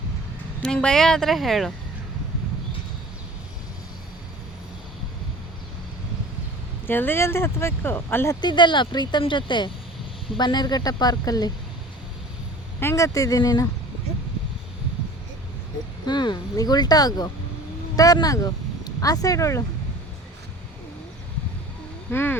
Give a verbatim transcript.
ನಿಂಗೆ ಭಯ ಆದರೆ ಹೇಳು. ಜಲ್ದಿ ಜಲ್ದಿ ಹತ್ತಬೇಕು. ಅಲ್ಲಿ ಹತ್ತಿದ್ದಲ್ಲ ಪ್ರೀತಮ್ ಜೊತೆ ಬನ್ನೇರುಘಟ್ಟ ಪಾರ್ಕಲ್ಲಿ. ಹೆಂಗೆ ಹತ್ತಿದ್ದಿ ನೀನು? ಹ್ಞೂ ಈಗ ಉಲ್ಟಾ ಆಗು, ಟರ್ನ್ ಆಗು, ಆ ಸೈಡ್ ಒಳ್ಳು. ಹ್ಞೂ